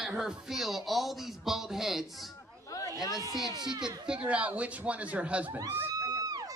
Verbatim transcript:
her feel all these bald heads, and let's see if she can figure out which one is her husband's.